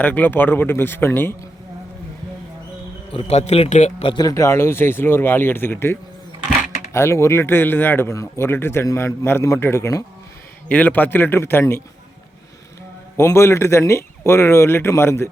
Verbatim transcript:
அரை kilo powder போட்டு mix பண்ணி ஒரு பத்து லிட்ரு பத்து லிட்டர் அளவு சைஸில் ஒரு வாளி எடுத்துக்கிட்டு அதில் ஒரு லிட்டர் இதில் தான் ஆட் பண்ணணும். ஒரு லிட்டர் தண்ணி மருந்து மட்டும் எடுக்கணும். இதில் பத்து லிட்டரு தண்ணி, ஒம்பது லிட்டரு தண்ணி, ஒரு லிட்டரு மருந்து